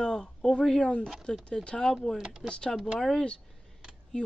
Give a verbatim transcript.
Uh, over here on the, the top where this top bar is, you